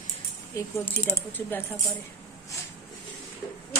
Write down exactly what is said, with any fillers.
এই কবজিটা প্রচুর ব্যথা করে।